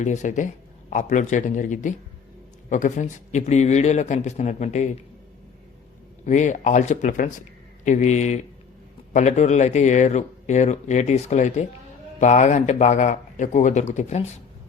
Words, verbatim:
Videos అయితే upload చేయడం జరిగింది. ఓకే ఫ్రెండ్స్, ఇప్పుడు ఈ వీడియోలో కనిపిస్తున్నటువంటి ఇవి ఆల్ చెప్పులు ఫ్రెండ్స్. ఇవి పల్లెటూరులో అయితే ఏరు ఏరు ఏటి ఇసుకలు అయితే బాగా అంటే బాగా ఎక్కువగా దొరుకుతాయి ఫ్రెండ్స్.